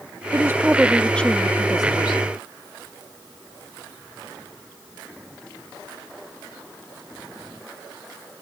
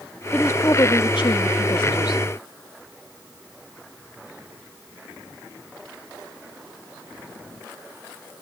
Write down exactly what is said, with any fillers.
It is probably the tomb of the visitors.